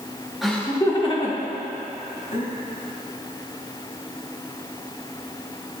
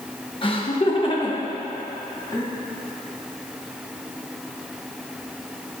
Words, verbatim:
(no speech)